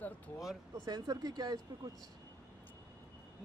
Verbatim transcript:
sir थोड़ा तो sensor की क्या है इस पे कुछ